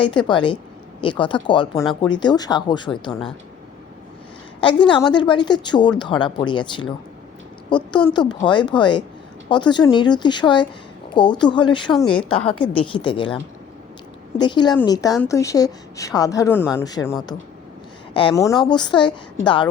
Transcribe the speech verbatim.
চাইতে পারে এ কথা কল্পনা করিতেও সাহস হইত না। একদিন আমাদের বাড়িতে চোর ধরা পড়িয়াছিল। অত্যন্ত ভয়ে ভয়ে অথচ নিরতিশয় কৌতূহলের সঙ্গে তাহাকে দেখিতে গেলাম। দেখিলাম নিতান্তই সে সাধারণ মানুষের মতো। এমন অবস্থায় দারোয়ান